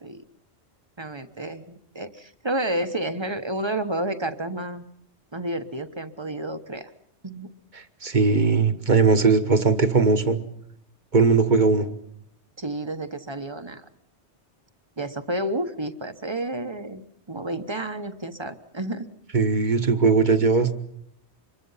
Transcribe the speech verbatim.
Sí, realmente. eh, creo que sí, es el- uno de los juegos de cartas más, más divertidos que han podido crear. Sí, además es bastante famoso. Todo el mundo juega uno. Sí, desde que salió, nada. Y eso fue, uff, y fue hace como veinte años, quién sabe. Sí, este juego ya lleva